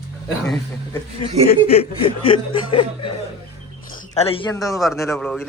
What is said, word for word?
അല്ല ഈ എന്താന്ന് പറഞ്ഞല്ലോ വ്ളോഗിൽ.